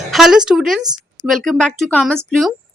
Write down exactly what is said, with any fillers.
Hello students, welcome back to Commerce Plume.